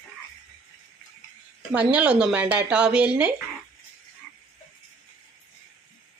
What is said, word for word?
മഞ്ഞളൊന്നും വേണ്ട കേട്ടോ അവിയലിന്.